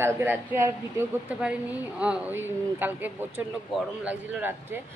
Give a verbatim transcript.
কালকে রাত্রে আর ভিডিও করতে পারিনি, ওই কালকে প্রচণ্ড গরম লাগছিল রাত্রে।